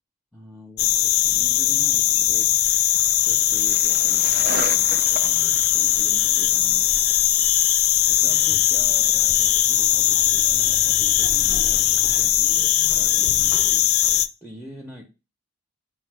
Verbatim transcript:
Uh, well, usually na it works first with the technology. So usually na free time. Kasi ako siya raya वो hobbies देखने में काफ़ी पसंद है, जैसे कि आपने स्टार्टिंग में बोली। तो ये है ना